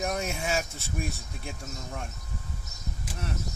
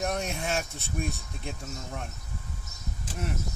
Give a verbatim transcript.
You only have to squeeze it to get them to run. Mm.